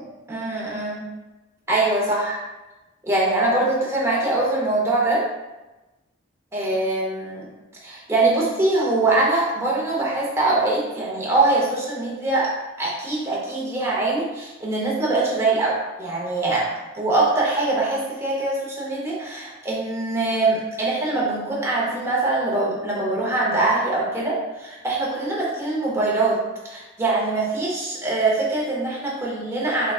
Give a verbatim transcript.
إمم، إمم. أيوه صح. يعني أنا برضه أتّفق معاكِ أوي في الموضوع ده. آمم، يعني بُصّي، هو أنا برضه باحس أوقات يعني آه، هي السوشيال ميديا أكيد، أكيد ليها عامل إن الناس ما بقتش زي الأول، يعني وأكتر حاجة باحس فيها كده السوشيال ميديا إن إن إحنا لمّا بنكون قاعدين مثلًا لمّا لمّا باروح عند أهلي أو كده، إحنا كلّنا ماسكين الموبايلات، يعني ما فيش آآ فكرة إن إحنا كلّنا قاعدين